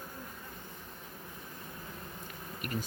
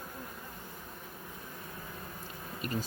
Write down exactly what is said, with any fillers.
You can